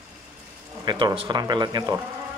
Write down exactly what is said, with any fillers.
Oke Thor, sekarang peletnya Thor.